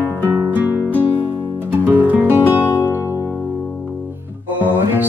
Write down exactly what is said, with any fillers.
(no speech)